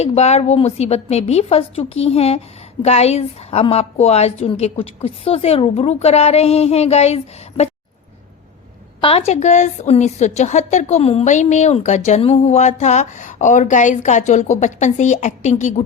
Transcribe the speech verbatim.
एक बार वो मुसीबत में भी फंस चुकी हैं। गाइज हम आपको आज उनके कुछ किस्सों से रूबरू करा रहे हैं। गाइज पाँच अगस्त उन्नीस सौ चौहत्तर को मुंबई में उनका जन्म हुआ था और गाइज काजोल को बचपन से ही एक्टिंग की